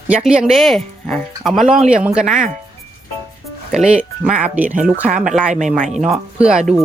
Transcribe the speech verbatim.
อยากเลี้ยงเด้อ่ะเอามาลองเลี้ยงมึงกันนะก็เลยมาอัปเดตให้ลูกค้ามาไลน์ใหม่ๆเนาะเพื่อดู